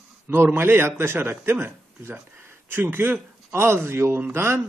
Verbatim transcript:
Normale yaklaşarak değil mi? Güzel. Çünkü az yoğundan